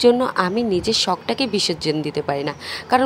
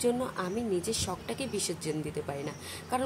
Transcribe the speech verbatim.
জন্য আমি নিজের শখটাকে বিসর্জন দিতে পারি না। কারণ